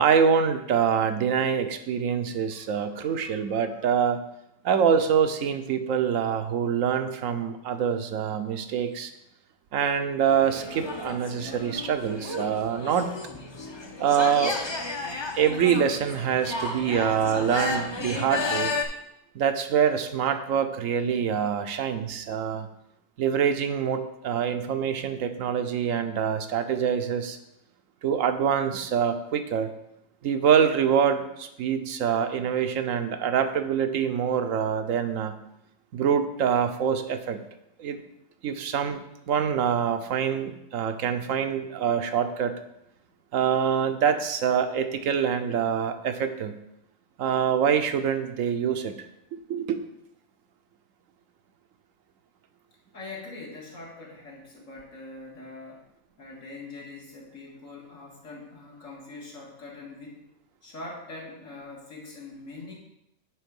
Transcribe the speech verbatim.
I won't uh, deny experience is uh, crucial, but uh, I've also seen people uh, who learn from others' uh, mistakes and uh, skip unnecessary struggles. Uh, not uh, every lesson has to be uh, learned the hard way. That's where smart work really uh, shines. Uh, leveraging mo- uh, information technology and uh, strategizes to advance uh, quicker. The world reward speeds, uh, innovation, and adaptability more uh, than uh, brute uh, force effect. It, if someone uh, find uh, can find a shortcut, uh, that's uh, ethical and uh, effective. Uh, why shouldn't they use it? I agree, the shortcut helps, but uh, the uh, danger is uh, people often uh, confuse shortcut and with short-term uh, fix, and many